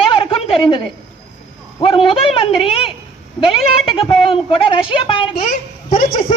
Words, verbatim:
அனைவருக்கும் தெரிந்தது. ஒரு முதல் மந்திரி வெளிநாட்டுக்கு போகும் கூட ரஷ்ய பயணிக்கு திருச்சி